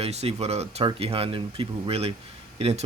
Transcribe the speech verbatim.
You see, for the turkey hunting, people who really get into